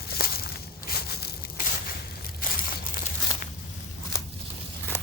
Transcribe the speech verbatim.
(no speech)